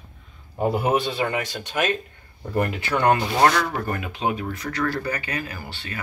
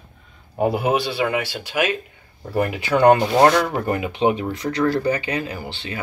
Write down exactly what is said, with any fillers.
All the hoses are nice and tight. We're going to turn on the water. We're going to plug the refrigerator back in, and we'll see how